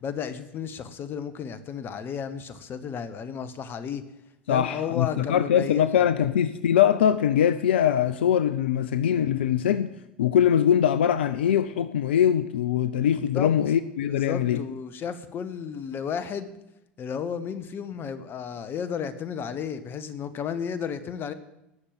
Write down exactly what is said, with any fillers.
بدأ يشوف مين الشخصيات اللي ممكن يعتمد عليها، مين الشخصيات اللي هيبقى ليه مصلحة ليه. فاهم؟ صح، انا هو كان افتكرت اصلا ان هو مبين. فعلا كان في في لقطه كان جايب فيها صور المساجين اللي في السجن، وكل مسجون ده عباره عن ايه وحكمه ايه وت- وتاريخ اجرامه بالظبط ايه ويقدر يعمل بالظبط، ايه. وشاف كل واحد اللي هو مين فيهم هيبقى يقدر يعتمد عليه، بحيث ان هو كمان يقدر يعتمد عليه